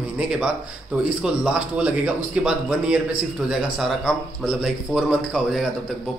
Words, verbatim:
महीने के बाद, तो इसको लास्ट वो लगेगा, उसके बाद वन ईयर पे शिफ्ट हो जाएगा सारा काम, मतलब लाइक फोर मंथ का हो जाएगा, तब तक वो